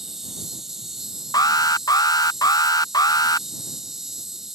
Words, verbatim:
(no speech)